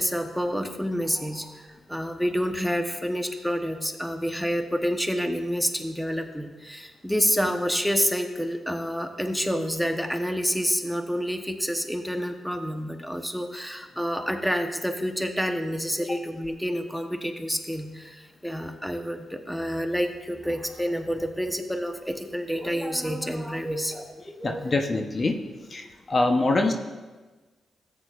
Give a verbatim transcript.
It's a powerful message. Uh, we don't hire finished products, uh, we hire potential and invest in development. This uh, virtuous cycle uh, ensures that the analysis not only fixes internal problem but also uh, attracts the future talent necessary to maintain a competitive skill. Yeah, I would uh, like you to explain about the principle of ethical data usage and privacy. Yeah, definitely. Uh, modern